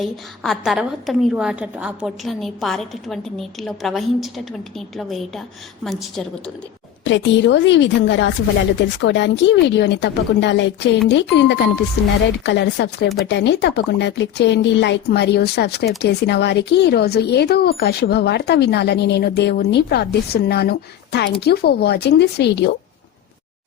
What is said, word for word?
ఆ తర్వాత మీరు అట ఆ పొట్లని పారేటటువంటి నీటిలో, ప్రవహించేటటువంటి నీటిలో వేయట మంచి జరుగుతుంది. ప్రతిరోజు ఈ విధంగా రాశి ఫలాలు తెలుసుకోవడానికి వీడియోని తప్పకుండా లైక్ చేయండి. క్రింద కనిపిస్తున్న రెడ్ కలర్ సబ్స్క్రైబ్ బటన్ ని తప్పకుండా క్లిక్ చేయండి. లైక్ మరియు సబ్స్క్రైబ్ చేసిన వారికి ఈ రోజు ఏదో ఒక శుభవార్త వినాలని నేను దేవుణ్ణి ప్రార్థిస్తున్నాను. Thank you for watching this video.